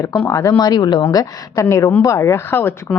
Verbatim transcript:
இருக்கும். அதை மாதிரி உள்ளவங்க தன்னை ரொம்ப அழகாக வச்சுக்கணும்